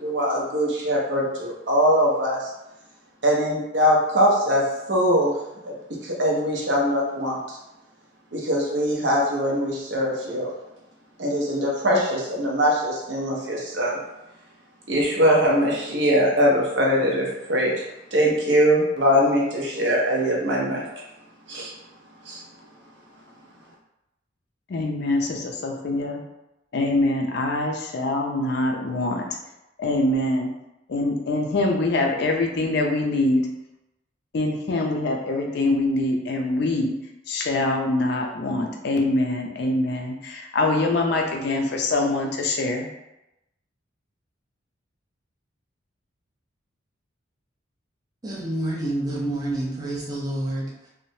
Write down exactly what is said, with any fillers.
You are a good shepherd to all of us, and our cups are full, and we shall not want, because we have you and we serve you. It is in the precious and the matchless name of your Son, Yeshua HaMashiach, our Father, that we've prayed. Thank you for allowing me to share. I yield my mic. Amen, Sister Sophia. Amen. I shall not want. Amen. In, in him we have everything that we need. In him we have everything we need, and we shall not want. Amen. Amen. I will yield my mic again for someone to share. Good morning. Good morning. Praise the Lord.